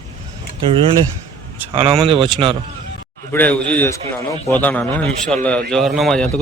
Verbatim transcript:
చూడండి చాలా మంది వచ్చినారు. ఇప్పుడే ఉజూ చేసుకున్నాను, పోతాను. ఇన్షాల్లా జోహర్ నమాజ్ ఎంత